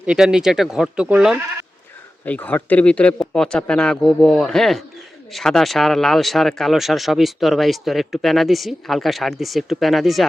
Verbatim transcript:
এটার নিচে একটা গর্ত করলাম, এই গর্তের ভিতরে পচা পেনা, গোবর, হ্যাঁ, সাদা সার, লাল সার, কালো সার সব স্তর বা স্তর একটু পেনা দিছি, হালকা সার দিছি, একটু পেনা দিছি,